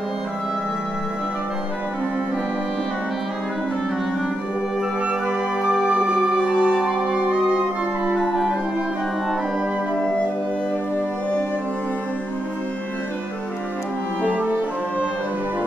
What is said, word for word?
(no speech)